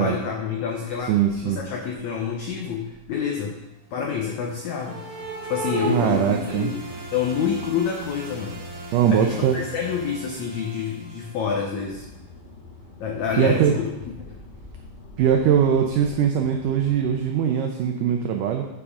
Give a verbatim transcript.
vai ligar comigo, não sei o que lá. Sim, sim. Se você achar que isso não é um motivo, beleza, parabéns, você tá viciado. Tipo assim, eu... Caraca, hein? É o nu e cru da coisa, mano. Não, a gente não percebe o vício assim de, de, de fora, às vezes. Aliás, pior, que, pior que eu tive esse pensamento hoje, hoje de manhã, assim, no meu trabalho.